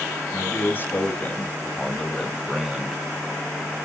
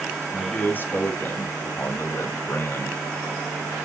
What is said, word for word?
Maybe it's token on the red friend.